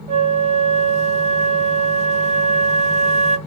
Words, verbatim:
(no speech)